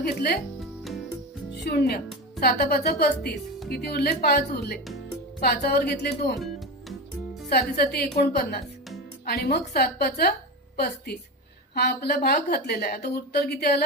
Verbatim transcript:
घेतले शून्य, साता पाचा पस्तीस, किती उरले पाच उरले, पाचावर घेतले दोन, साती साती एकोणपन्नास आणि मग सात पाचा पस्तीस. हा आपला भाग घातलेला आहे. आता उत्तर किती आलं